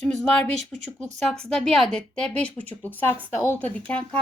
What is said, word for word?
sütümüz var beş buçukluk saksıda. Bir adet de beş buçukluk saksıda olta diken